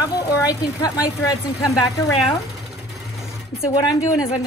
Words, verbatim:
Or I can cut my threads and come back around. And so what I'm doing is I'm